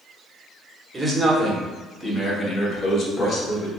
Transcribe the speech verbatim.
It is nothing, the American interposed brusquely.